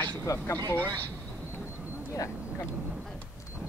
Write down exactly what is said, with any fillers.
Come forward. Yeah, come.